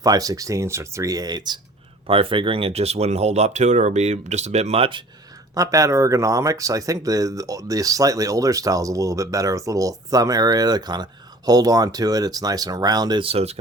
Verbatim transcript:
five sixteenths or three eighths. Probably figuring it just wouldn't hold up to it or it'll be just a bit much. Not bad ergonomics. I think the, the the slightly older style is a little bit better with a little thumb area to kind of hold on to it. It's nice and rounded, so it's